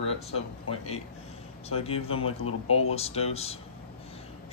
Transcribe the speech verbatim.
We're at seven point eight. So I gave them like a little bolus dose